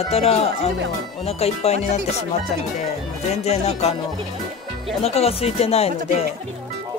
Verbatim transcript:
やたらあのお腹いっぱいになってしまったので、全然なんかあのお腹が空いてないので、